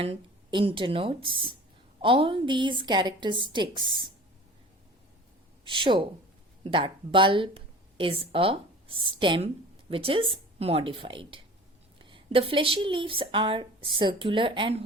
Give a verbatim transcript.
and internodes. All these characteristics show that bulb is a stem which is modified. The fleshy leaves are circular and